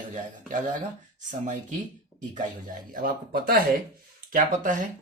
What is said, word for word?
हो जाएगा, क्या हो जाएगा, समय की इकाई हो जाएगी। अब आपको पता है, क्या पता है,